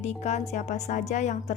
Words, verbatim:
Siapa saja yang ter